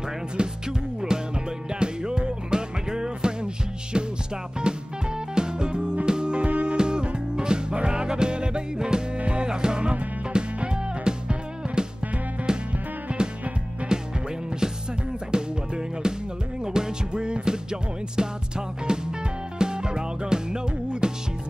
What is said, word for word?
Prancer's cool and a big daddy, oh, but my girlfriend, she sure stopped me. Ooh, my rockabilly baby, come on. When she sings, I go a ding-a-ling-a-ling. When she winks, the joint starts talking. They're all gonna know that she's